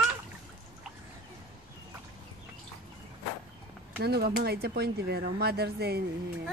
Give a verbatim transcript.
ನನಗೆ ಅಮ್ಮಂಗೆ ಐತೆ ಪಾಯಿಂಟ್ ಇವೇರೋ ಮದರ್ಸ್ ಡೇ